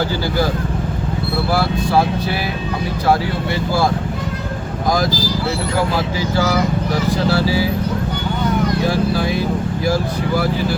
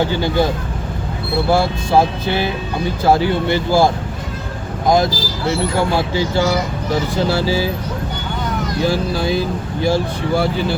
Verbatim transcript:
नगर प्रभाग सातचे आम्ही चारही उमेदवार आज रेणुका मातेच्या दर्शनाने एन नाईन यल शिवाजीनगर